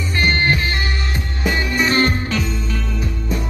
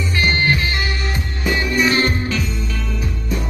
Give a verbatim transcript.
(no speech)